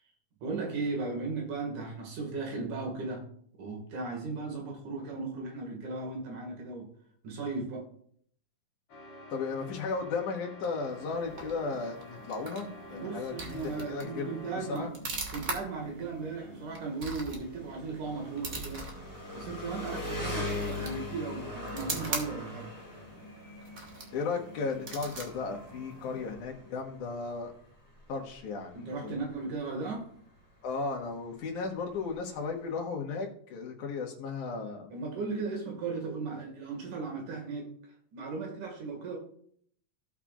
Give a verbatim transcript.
بقول لك ايه بقى، بما انك بقى انت احنا الصيف داخل بقى وكده وبتاع، عايزين بقى نظبط خروج كده ونخرج احنا الرجاله بقى وانت معانا كده ونصيف بقى. طب يعني مفيش حاجة قدامك انت ظهرت كده تطلعوها؟ يعني حاجة بص جديدة كده انا غير كنت كل قاعد سنة؟ كنت قاعد مع الرجاله امبارح، بصراحه كانوا بيقولوا بيتفقوا عايزين يطلعوا مطروح وكده. بس انت كمان عارف الدنيا يعني كتير قوي، عايزين نطور ولا حاجه. ايه رأيك نطلع الغردقة؟ في قرية هناك جامدة طرش انت يعني. رحت هناك قبل كده الغردقه؟ اه انا وفي ناس برضو ناس حبايبي راحوا هناك. قرية اسمها لما تقول لي كده اسم القريه، تقول مع الانشطه اللي عملتها هناك، معلومات كده عشان لو كده